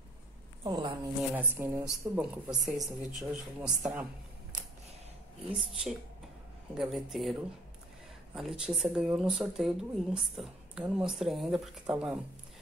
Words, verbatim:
Olá meninas e meninos, tudo bom com vocês? No vídeo de hoje eu vou mostrar este gaveteiro. A Letícia ganhou no sorteio do Insta. Eu não mostrei ainda porque tava